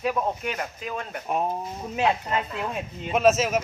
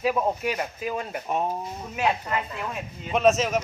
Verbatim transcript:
เซลล์บอกโอเคแบบเซลล์แบบคุณแม่คลายเซลล์เห็ดทีคนละเซลล์ครับ